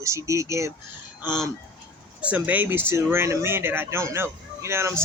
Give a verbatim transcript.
She did give um, some babies to random men that I don't know. You know what I'm saying?